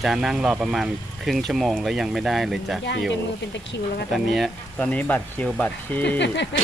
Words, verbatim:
จะนั่งรอประมาณครึ่งชั่วโมงแล้วยังไม่ได้เลยจากคิวจนมือเป็นตะคิวแล้วตอนนี้ตอนนี้บัตรคิวบัตรที่